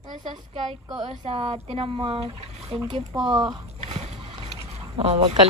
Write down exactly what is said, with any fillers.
Subscribe ko sa Tinamo. Thank you po. Oh, wag ka